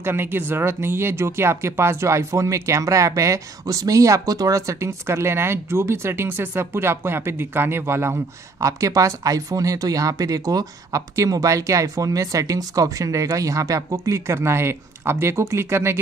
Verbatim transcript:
करने की ज़रूरत नहीं है, जो कि आपके पास जो आईफोन में कैमरा ऐप है उसमें ही आपको थोड़ा सेटिंग्स कर लेना है। जो भी सेटिंग्स है सब कुछ आपको यहाँ पे दिखाने वाला हूँ। आपके पास आईफोन है तो यहाँ पे देखो आपके मोबाइल के आईफोन में सेटिंग्स का ऑप्शन रहेगा, यहाँ पे आपको क्लिक करना है। अब देखो क्लिक करने के